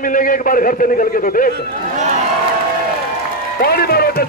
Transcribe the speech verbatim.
मिलेंगे, एक बार घर से निकल के तो देख।